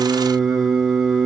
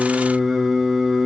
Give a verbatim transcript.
(no speech)